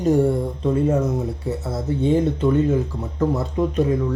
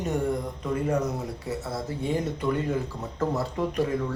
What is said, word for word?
தொழிலாளர்களுக்கு, அதாவது ஏழு தொழில்களுக்கு மட்டும் மருத்துவத்துறையில் உள்ள